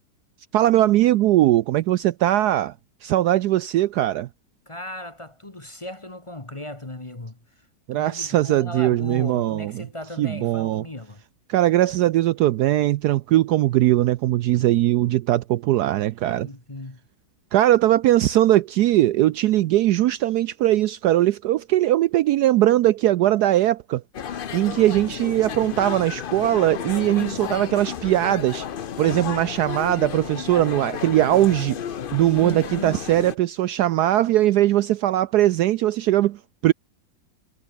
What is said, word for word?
Fala, meu amigo! Como é que você tá? Que saudade de você, cara. Cara, tá tudo certo no concreto, meu amigo. Tudo de Graças a boa na Deus, meu lagoa. Como é que você irmão. tá Que também? Fala bom. comigo. Cara, graças a Deus eu tô bem, tranquilo como grilo, né? Como diz aí o ditado popular, né, cara? Sim, sim. Cara, eu tava pensando aqui, eu te liguei justamente pra isso, cara. Eu, li- eu fiquei, eu me peguei lembrando aqui agora da época em que a gente aprontava na escola e a gente soltava aquelas piadas. Por exemplo, na chamada, a professora, no aquele auge do humor da quinta série, a pessoa chamava e ao invés de você falar presente, você chegava.